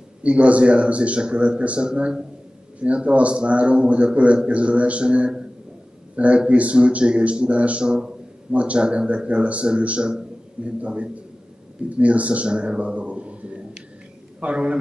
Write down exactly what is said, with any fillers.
igazi elemzések következhetnek, és én ettől azt várom, hogy a következő versenyek felkészültsége és tudása nagyságrendekkel lesz erősebb, mint amit itt mi összesen erről a dologról tudunk.